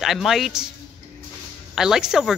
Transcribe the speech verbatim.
I might, I like silver